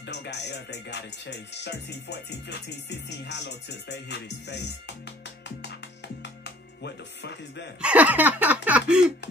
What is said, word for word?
Don't got L's, they got it chase. thirteen, fourteen, fifteen, sixteen hollow tips, they hit his face. What the fuck is that?